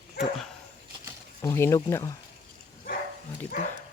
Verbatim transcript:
Ito. Oh, hinog na oh. Oh, di ba?